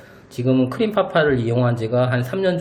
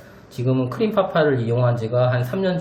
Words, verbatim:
지금은 크림파파를 이용한 지가 한 삼 년